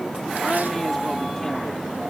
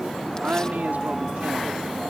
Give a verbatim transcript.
Behind me is what we can do.